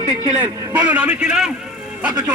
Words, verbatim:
ছিলেন বলুন, আমি ছিলাম? অথচ